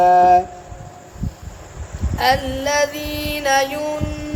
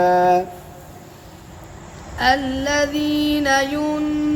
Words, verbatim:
الذين ينفقون